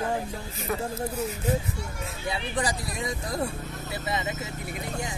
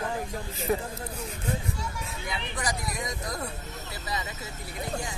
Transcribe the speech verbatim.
Ya, tapi berarti itu tuh T P R-nya kritik ini ya.